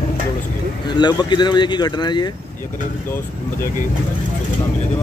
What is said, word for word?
लगभग कितने बजे की घटना है ये? ये करीब दो बजे की सूचना मिली थी।